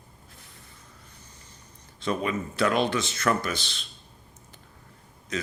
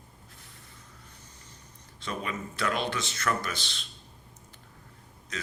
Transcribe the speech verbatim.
So when Donaldus Trumpus